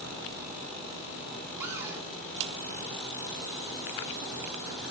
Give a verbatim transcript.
(no speech)